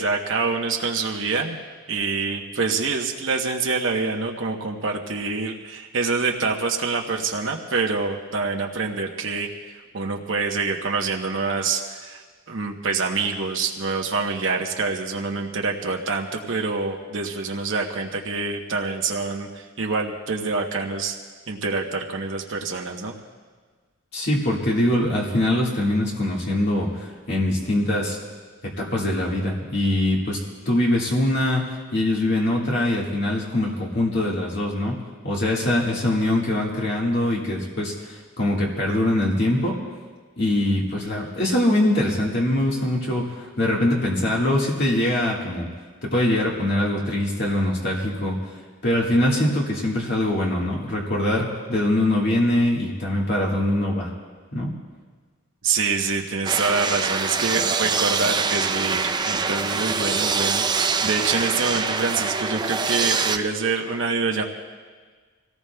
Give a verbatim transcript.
Cada uno es con su vida y pues sí, es la esencia de la vida, ¿no? Como compartir esas etapas con la persona, pero también aprender que uno puede seguir conociendo nuevas, mm, pues amigos, nuevos familiares que a veces uno no interactúa tanto, pero después uno se da cuenta que también son igual pues de bacanos interactuar con esas personas, ¿no? Sí, porque digo, al final los terminas conociendo en distintas etapas de la vida y pues tú vives una y ellos viven otra y al final es como el conjunto de las dos, ¿no? O sea, esa, esa unión que van creando y que después como que perdura en el tiempo y pues la- es algo bien interesante, a mí me gusta mucho de repente pensarlo, si te llega como, te puede llegar a poner algo triste, algo nostálgico, pero al final siento que siempre es algo bueno, ¿no? Recordar de dónde uno viene y también para dónde uno va, ¿no? Sí, sí, tienes toda la razón. Es que recordar es muy, es muy bueno, bueno. De hecho, en este momento, Francisco, yo creo que voy a ir a hacer una videollamada